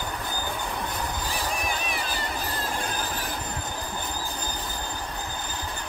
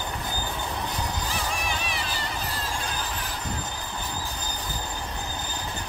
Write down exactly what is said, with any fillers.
(no speech)